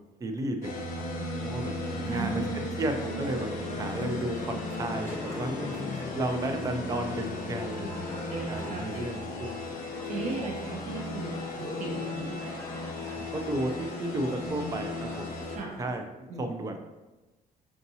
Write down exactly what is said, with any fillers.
ซีรีส์หนึ่งเพราะว่าแบบงานมันเครียดๆผมก็เลยแบบหาอะไรดูผ่อนคลายแบบว่าเราได้ดันนอนดึกไงหาเรื่องซีรีส์อะไรที่เราดูติดก็ดูที่ที่ดูกันทั่วไปครับผมใช่ส่งด่วน